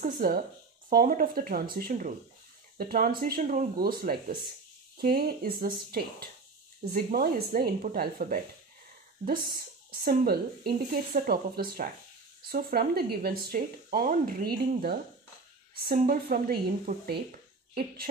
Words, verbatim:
This is the format of the transition rule. The transition rule goes like this. K is the state. Sigma is the input alphabet. This symbol indicates the top of the stack. So from the given state, on reading the symbol from the input tape, it